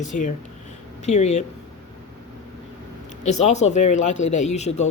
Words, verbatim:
here, period. It's also very likely that you should go